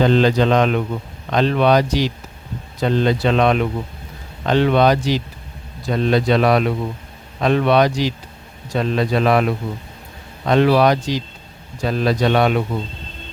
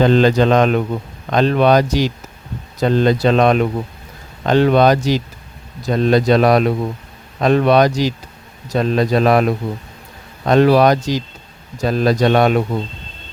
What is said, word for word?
జల్ల జలాలుహు, అల్ వాజీద్ జల్ల జలాలుహు, అల్ వాజీద్ జల్ల జలాలుహు, అల్ వాజీద్ జల్ల జలాలుహు, అల్ వాజీద్ జల్ల జలాలుహు.